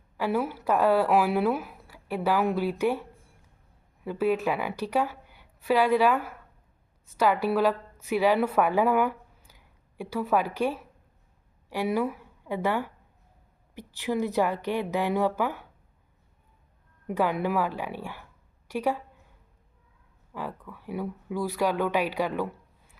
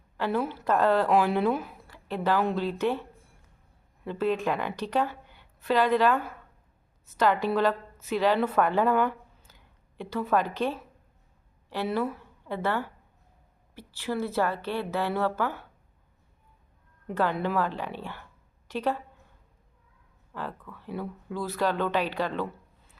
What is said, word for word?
ਇਹਨੂੰ ਔਨ ਨੂੰ ਇੱਦਾਂ ਉਂਗਲੀ ਤੇ ਲਪੇਟ ਲੈਣਾ, ਠੀਕ ਆ। ਫਿਰ ਆ ਜਿਹੜਾ ਸਟਾਰਟਿੰਗ ਵਾਲਾ ਸਿਰਾ ਇਹਨੂੰ ਫੜ ਲੈਣਾ ਵਾ, ਇੱਥੋਂ ਫੜ ਕੇ ਇਹਨੂੰ ਇੱਦਾਂ ਪਿੱਛੋਂ ਦੀ ਜਾ ਕੇ ਇੱਦਾਂ ਇਹਨੂੰ ਆਪਾਂ ਗੰਢ ਮਾਰ ਲੈਣੀ ਆ, ਠੀਕ ਆ। ਆਖੋ ਇਹਨੂੰ ਲੂਜ਼ ਕਰ ਲਓ, ਟਾਈਟ ਕਰ ਲਓ।